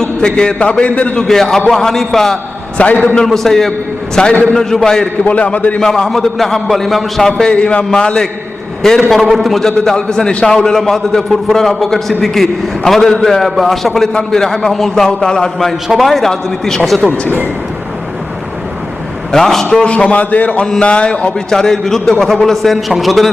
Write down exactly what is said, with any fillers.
যুগ থেকে তাবেঈনদের যুগে আবু হানিফা, সাঈদ ইবনুল মুসাইয়্যিব, সাঈদ ইবনে জুবাইর, কি বলে আমাদের ইমাম আহমদ ইবনে হাম্বল, ইমাম শাফেঈ, ইমাম মালিক, এর পরবর্তী মুজাদ্দিদ আল-ফিসানি, শাহুল ইসলাম মুহাদ্দিস ফুরফুরার আবু বকর সিদ্দিকী, আমাদের আশরাফ আলী থানভী রাহিমাহুল্লাহ তাআলা আজমাইন, সবাই রাজনীতি সচেতন ছিল। রাষ্ট্র সমাজের অন্যায় অবিচারের বিরুদ্ধে কথা বলেছেন, সংশোধনের